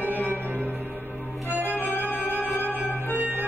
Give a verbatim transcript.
(no speech)